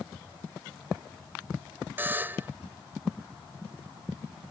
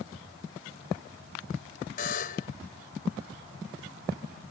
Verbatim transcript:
(no speech)